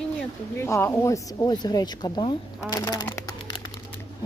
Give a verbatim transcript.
Нету, гречки. А, ось, ось гречка, да? А, да.